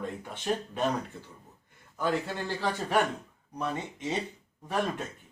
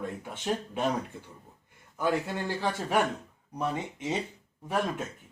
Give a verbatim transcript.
এই তাসের ডায়ামিটারকে ধরবো। আর এখানে লেখা আছে ভ্যালু, মানে এর ভ্যালুটা কি।